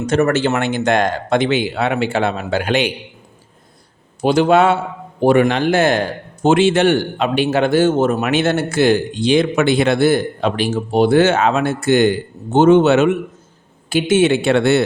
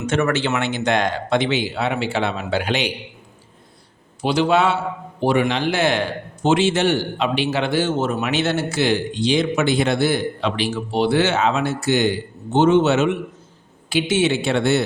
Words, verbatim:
திருவடியும் வணங்கிய பதிவை ஆரம்பிக்கலாம் நண்பர்களே. பொதுவாக ஒரு நல்ல புரிதல் அப்படிங்கிறது ஒரு மனிதனுக்கு ஏற்படுகிறது அப்படிங்கும் போது அவனுக்கு குருவருள் கிட்டி இருக்கிறது